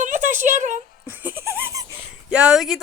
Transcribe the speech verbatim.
Bunu taşıyorum. Ya git